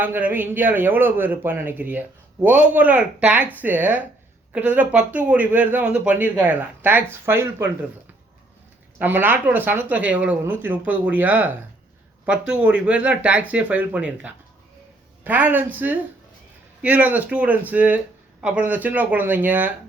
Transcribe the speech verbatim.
வாங்குறவன் இந்தியாவில் எவ்வளோ பேர் இருப்பான்னு நினைக்கிறிய? ஓவரால் டேக்ஸு கிட்டத்தட்ட பத்து கோடி பேர் தான் வந்து பண்ணியிருக்காங்களாம் டேக்ஸ் ஃபைல் பண்ணுறது. நம்ம நாட்டோட சனத்தொகை எவ்வளவு? நூற்றி முப்பது கோடியா? பத்து கோடி பேர் தான் டேக்ஸே ஃபைல் பண்ணியிருக்கான். பேலன்ஸு இதில் அந்த ஸ்டூடெண்ட்ஸு, அப்புறம் இந்த சின்ன குழந்தைங்க,